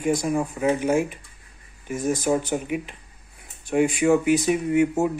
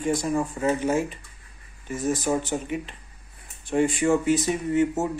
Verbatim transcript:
Of red light, this is a short circuit. So if your P C B we put